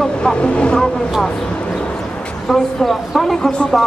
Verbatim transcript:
на интегрованный наш. То есть то ли государство,